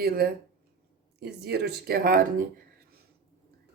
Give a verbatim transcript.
біле. І зірочки гарні.